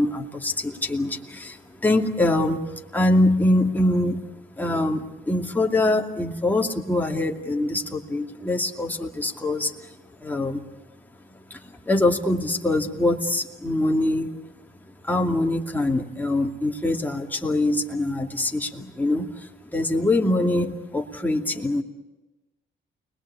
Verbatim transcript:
and positive change. Thank um and in in um in further in for us to go ahead in this topic, let's also discuss um let's also discuss what money how money can um, influence our choice and our decision. You know, there's a way money operates in